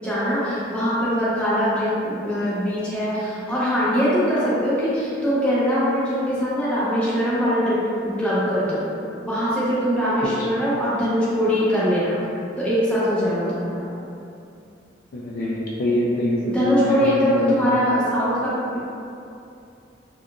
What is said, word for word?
जाना, वहाँ पे वर्काला ब्रि अ, बीच है और हाँ, ये तुम कर सकते हो कि तुम केनरा फ्रेंड्स के साथ ना रामेश्वरम वाला ट्रिप क्लब कर दो। वहां से फिर तुम रामेश्वरम और धनुषकोडी कर लेना, तो एक साथ हो जाएगा तुम्हारा। हम्म, सही है सही है, फिर तो मैं धनुषकोडी एकदम तुम्हारा साउथ का